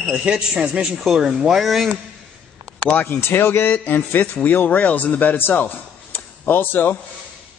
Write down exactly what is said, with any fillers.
a hitch, transmission cooler and wiring, locking tailgate, and fifth wheel rails in the bed itself. Also,